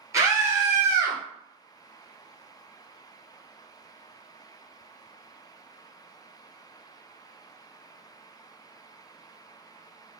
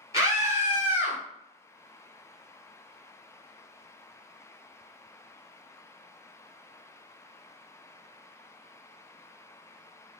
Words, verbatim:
(no speech)